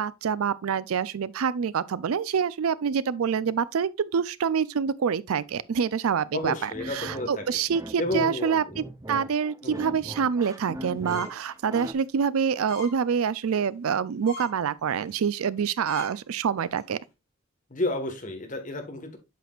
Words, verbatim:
বাচ্চা বা আপনার যে আসলে ভাগ্নির কথা বলেন, সে আসলে আপনি যেটা বললেন যে বাচ্চারা একটু দুষ্টামি কিন্তু করেই থাকে। এটা স্বাভাবিক ব্যাপার। অবশ্যই এটা তো হয়ে তো থাকে। এবং সেক্ষেত্রে আসলে আম আপনি হ্যাঁ, তাদের কিভাবে সামলে থাকেন বা তাদের আসলে কিভাবে আ ওইভাবে আসলে আ মোকাবেলা করেন সেই স বিশা আ সময়টাকে? জি, অবশ্যই। এটা এরকম কিন্তু